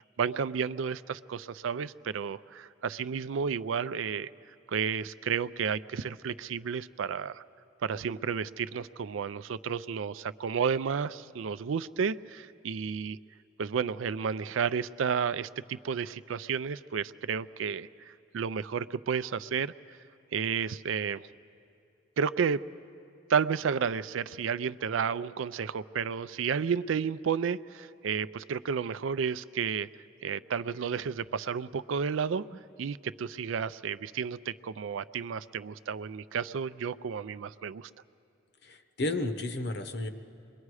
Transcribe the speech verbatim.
van cambiando estas cosas, ¿sabes? Pero asimismo, igual, eh, pues creo que hay que ser flexibles para para siempre vestirnos como a nosotros nos acomode más, nos guste y, pues bueno, el manejar esta este tipo de situaciones, pues creo que lo mejor que puedes hacer es, eh, creo que tal vez agradecer si alguien te da un consejo, pero si alguien te impone, eh, pues creo que lo mejor es que, eh, tal vez lo dejes de pasar un poco de lado y que tú sigas, eh, vistiéndote como a ti más te gusta, o en mi caso, yo como a mí más me gusta. Tienes muchísima razón.